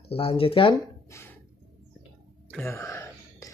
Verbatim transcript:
Lanjutkan. Nah,